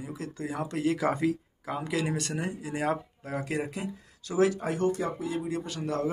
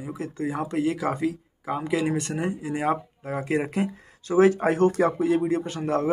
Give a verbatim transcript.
Okay, तो यहाँ पे ये काफ़ी काम के एनिमेशन है, इन्हें आप लगा के रखें। सो गाइस आई होप कि आपको ये वीडियो पसंद आएगा।